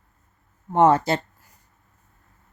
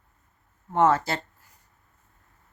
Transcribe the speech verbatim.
หม้อจะ